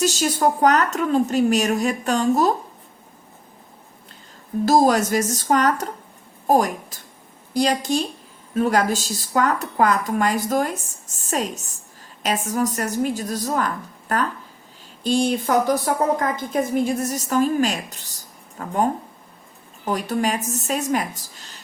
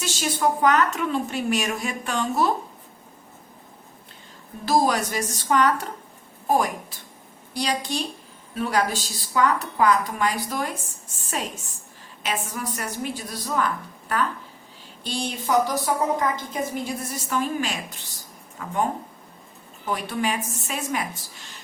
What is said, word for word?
Se x for quatro no primeiro retângulo, duas vezes quatro, oito. E aqui, no lugar do x, quatro, quatro mais dois, seis. Essas vão ser as medidas do lado, tá? E faltou só colocar aqui que as medidas estão em metros, tá bom? oito metros e seis metros.